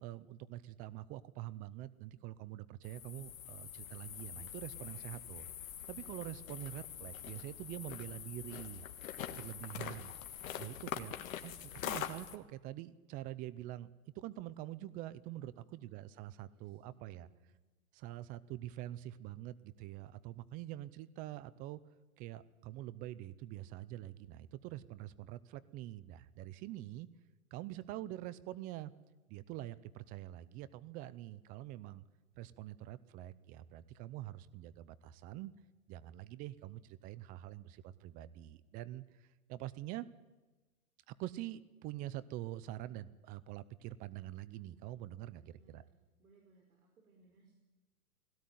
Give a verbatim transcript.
eee, untuk nggak cerita sama aku, aku paham banget, nanti kalau kamu udah percaya kamu, eee, cerita lagi ya. Nah itu respon yang sehat tuh. Tapi kalau responnya red flag, biasanya itu dia membela diri, berlebihan. Ya itu kayak, "Oh itu nggak salah kok," kayak tadi cara dia bilang, "Itu kan teman kamu juga." Itu menurut aku juga salah satu apa ya, salah satu defensif banget gitu ya, atau makanya jangan cerita, atau kayak kamu lebay deh itu biasa aja lagi. Nah itu tuh respon-respon red flag nih. Nah dari sini kamu bisa tahu dari responnya, dia tuh layak dipercaya lagi atau enggak nih. Kalau memang responnya itu red flag ya berarti kamu harus menjaga batasan, jangan lagi deh kamu ceritain hal-hal yang bersifat pribadi. Dan yang pastinya aku sih punya satu saran dan, eee, pola pikir pandangan lagi nih, kamu mau dengar nggak kira-kira? Boleh boleh Kak, aku pengen denger.